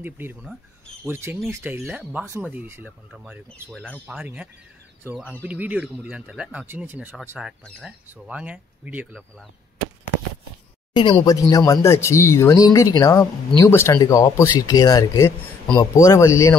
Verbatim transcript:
எப்படி இருக்குன்னா ஒரு சென்னை ஸ்டைலில் பாசுமதி அரிசியில் பண்ணுற மாதிரி இருக்கும். ஸோ எல்லோரும் பாருங்கள். ஸோ அங்கே போய்ட்டு வீடியோ எடுக்க முடியுதான்னு தெரியல, நான் சின்ன சின்ன ஷார்ட்ஸாக ஆட் பண்ணுறேன். ஸோ வாங்க வீடியோக்குள்ளே போகலாம். நம்ம பார்த்தீங்கன்னா வந்தாச்சு. இது வந்து எங்கே இருக்குன்னா நியூ பஸ் ஸ்டாண்டுக்கு ஆப்போசிட்லேயே தான் இருக்குது. நம்ம போகிற வழியிலே